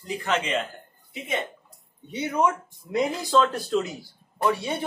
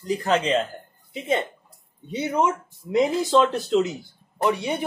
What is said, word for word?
लिखा गया है, ठीक है। He wrote many short stories, और ये जो